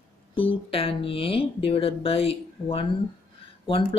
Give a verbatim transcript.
two tan A divided by one, one plus